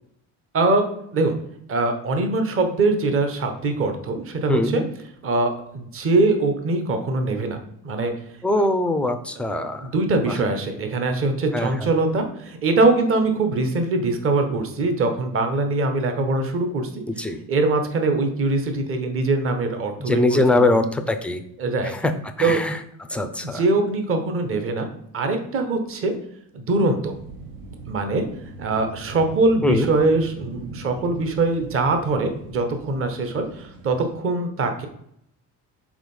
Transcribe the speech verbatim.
আ দেখুন, আ অনির্বাণ শব্দের যেটা শাব্দিক অর্থ সেটা হুম। হচ্ছে আ যে অগ্নি কখনো নেভে না। মানে ও আচ্ছা। দুই টা বাহ! বিষয় আসে। এখানে আসে হচ্ছে হ্যাঁ, হ্যাঁ। চঞ্চলতা। এটাও কিন্তু আমি খুব রিসেন্টলি ডিসকভার করছি। যখন বাংলা নিয়ে আমি লেখাপড়া শুরু করছি। জি। এর মাঝখানে ওই কিউরিওসিটি থেকে নিজের নামের অর্থ যে বের নিজের করছি নামের এবং অর্থটা কি? রাইট। তো আচ্ছা, আচ্ছা। যে অগ্নি কখনো নেভে না। আরেকটা হচ্ছে দুরন্ত। মানে আ সকল হুম। বিষয়ে স সকল বিষয়ে যা ধরে যতক্ষণ না শেষ হয় ততক্ষণ তাকে